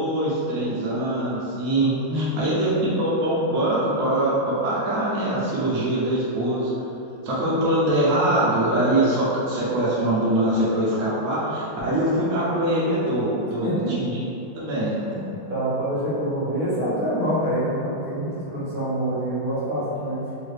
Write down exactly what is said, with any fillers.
dois, três anos, assim. Aí ele teve que entortar um banco para pagar, né, a cirurgia da esposa. Só que o plano deu errado, aí só que sequestra uma ambulância para escapar. Aí eu fui na correria do, do, time de também. Então, quando você falou, exato, é normal, cara. Aí não tem muitas produções boas aí. Eu gosto bastante.